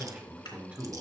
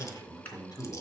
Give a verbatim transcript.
twenty-two